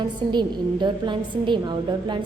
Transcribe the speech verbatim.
പ്ലാന്റ്സിൻ്റെയും indoor പ്ലാന്റ്സിൻ്റെയും outdoor plants